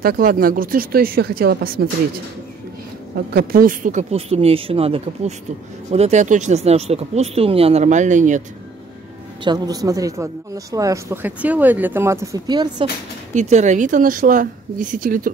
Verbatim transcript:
Так, ладно, огурцы, что еще хотела посмотреть? Капусту, капусту мне еще надо, капусту. Вот это я точно знаю, что капусты у меня нормальной нет. Сейчас буду смотреть, ладно. Нашла я, что хотела, для томатов и перцев. И теравита нашла, десять литров.